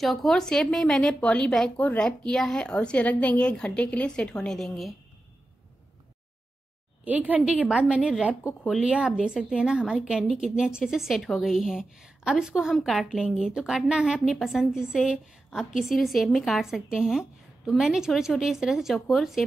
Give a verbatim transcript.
चौकोर शेप में मैंने पॉली बैग को रैप किया है और इसे रख देंगे एक घंटे के लिए सेट होने देंगे। एक घंटे के बाद मैंने रैप को खोल लिया। आप देख सकते हैं ना हमारी कैंडी कितने अच्छे से सेट हो गई है। अब इसको हम काट लेंगे। तो काटना है अपनी पसंद से, आप किसी भी शेप में काट सकते हैं। तो मैंने छोटे छोटे इस तरह से चौकोर शेप